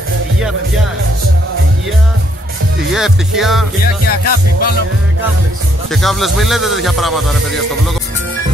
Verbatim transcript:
Υγεία, παιδιά. Υγεία. Υγεία, ευτυχία. Υγεία και αγάπη πάνω. Και κάβλες. Και κάβλες, μην λέτε τέτοια πράγματα ρε παιδιά στο vlog.